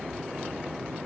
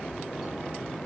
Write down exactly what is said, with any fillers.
(no speech)